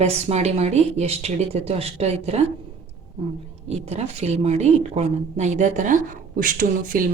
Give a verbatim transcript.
Press ಮಾಡಿ ಮಾಡಿ ಎಷ್ಟು ಹಿಡಿತೈತೋ ಅಷ್ಟು ಈ ಥರ ಈ ಥರ ಫಿಲ್ ಮಾಡಿ ಇಟ್ಕೊಳ್ಳೋಣ. ನಾ ಇದೇ ಥರ ಉಷ್ಟೂ ಫಿಲ್